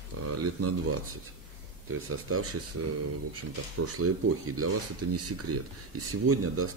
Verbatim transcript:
лет на двадцать. То есть оставшись, в общем-то, в прошлой эпохе. И для вас это не секрет. И сегодня, да,